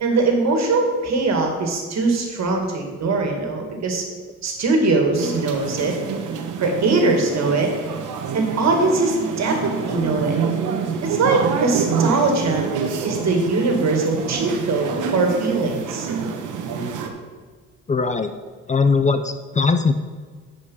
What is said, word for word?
And the emotional payoff is too strong to ignore, you know, because studios knows it, creators know it, and audiences definitely know it. It's like nostalgia is the universal cheat code for feelings. Right. And what's fascinating